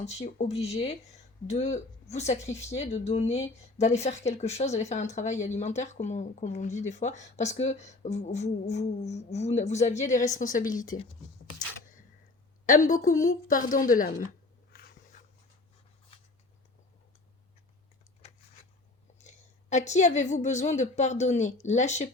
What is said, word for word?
senti obligé de vous sacrifier, de donner, d'aller faire quelque chose, d'aller faire un travail alimentaire, comme on, comme on dit des fois, parce que vous, vous, vous, vous, vous aviez des responsabilités. Mbokumu, pardon de l'âme. À qui avez-vous besoin de pardonner? Lâchez